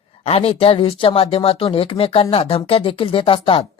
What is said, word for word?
आणि त्या व्ह्यूजच्या माध्यमातून एकमेकांना धमक्या देखील देत असतात.